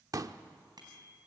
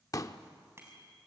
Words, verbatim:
(no speech)